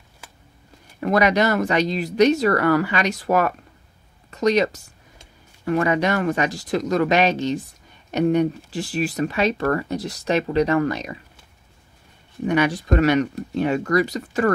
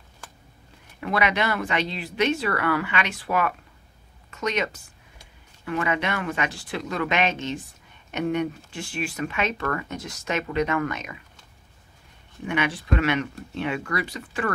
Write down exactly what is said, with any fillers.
And what I done was I used, these are um, Heidi Swapp clips. And what I done was I just took little baggies and then just used some paper and just stapled it on there. And then I just put them in, you know, groups of three.